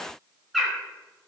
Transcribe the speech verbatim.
(no speech)